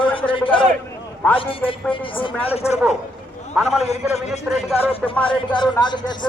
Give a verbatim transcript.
మాజీ జెడ్పీటీసీ మేడచెరువు మనమల ఇరిగిల వినీత్ రెడ్డి గారు, తిమ్మారెడ్డి గారు, నాగ